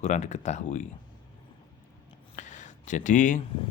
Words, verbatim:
kurang diketahui. Jadi